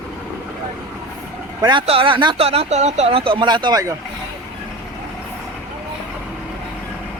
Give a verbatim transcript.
Pada atok nak, nak atok, nak atok, nak atok, nak atok, malah atok baik ke?